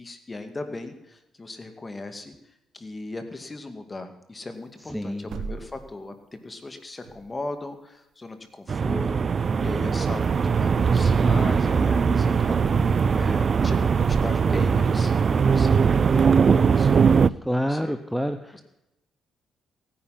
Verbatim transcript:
Isso, e ainda bem que você reconhece que é preciso mudar. Isso é muito importante, é o Sim. primeiro fator. Tem pessoas que se acomodam, zona de conforto, e aí a saúde vai beneficiar, mas então, eh, chega num estágio bem agressivo, você tem que tomar alguma coisa. Claro, Você claro. você